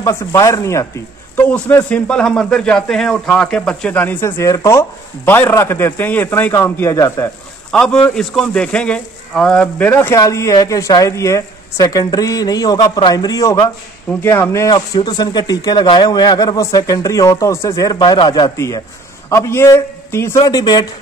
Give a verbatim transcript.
बस बाहर नहीं आती, तो उसमें सिंपल हम अंदर जाते हैं, उठा के बच्चेदानी से शेर को बाहर रख देते हैं। ये इतना ही काम किया जाता है। अब इसको हम देखेंगे, आ, मेरा ख्याल ये है कि शायद ये सेकेंडरी नहीं होगा, प्राइमरी होगा, क्योंकि हमने ऑक्सीटोसिन के टीके लगाए हुए हैं। अगर वो सेकेंडरी हो तो उससे शेर बाहर आ जाती है। अब ये तीसरा डिबेट